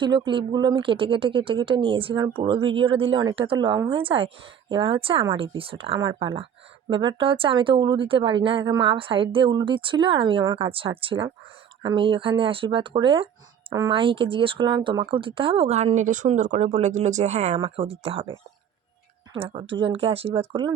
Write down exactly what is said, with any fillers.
ছিল ক্লিপগুলো আমি কেটে কেটে কেটে কেটে নিয়েছি, কারণ পুরো ভিডিওটা দিলে অনেকটা তো লং হয়ে যায়। এবার হচ্ছে আমার এপিসোড, আমার পালা। ব্যাপারটা হচ্ছে আমি তো উলু দিতে পারি না, মা সাইড দিয়ে উলু দিচ্ছিলো আর আমি আমার কাজ ছাড়ছিলাম। আমি এখানে আশীর্বাদ করে মাহিকে জিজ্ঞেস করলাম তোমাকেও দিতে হবে, ও ঘাড় নেড়ে সুন্দর করে বলে দিল যে হ্যাঁ আমাকেও দিতে হবে। দেখো দুজনকে আশীর্বাদ করলাম।